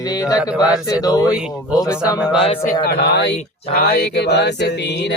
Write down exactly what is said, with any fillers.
वेदक वर्ष दो, उपसम वर्ष अढ़ाई, छायक वर्ष तीन,